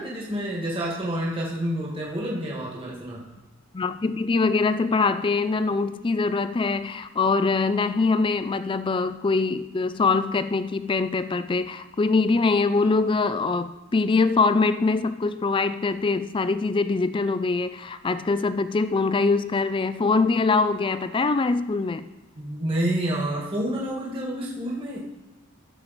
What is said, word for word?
जिसमें जैसे आजकल ऑनलाइन क्लासेस में भी होते हैं, वो लग गया वहाँ तो मैंने सुना। हाँ, पीपीटी वगैरह से पढ़ाते हैं, ना नोट्स की ज़रूरत है और ना ही हमें मतलब कोई सॉल्व करने की पेन पेपर पे कोई नीड ही नहीं है। वो लोग पीडीएफ फॉर्मेट में सब कुछ प्रोवाइड करते हैं, सारी चीज़ें डिजिटल हो गई है। आजकल सब बच्चे फ़ोन का यूज़ कर रहे हैं, फ़ोन भी अलाउ हो गया है, पता है हमारे स्कूल में। नहीं यार, फोन अलाउ कर दिया वो भी स्कूल में?